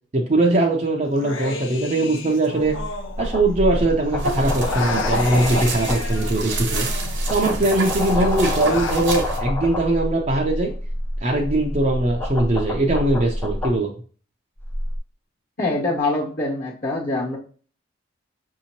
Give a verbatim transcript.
যে পুরো যে আলোচনাটা করলাম তোমার সাথে এটা থেকে বুঝলাম যে আসলে আর সমুদ্র আসলে তেমন একটা খারাপ অপশন না। তেমন অনেক বেশি খারাপ অপশন হিসেবে দেখতেছি না। তো আমার প্ল্যান হচ্ছে কি বন্ধু, চল ধরো একদিন তাহলে আমরা পাহাড়ে যাই, আরেকদিন ধরো আমরা সমুদ্রে যাই, এটা আমাদের বেস্ট হবে, কি বলো? হ্যাঁ, এটা ভালো প্ল্যান একটা, যে আমরা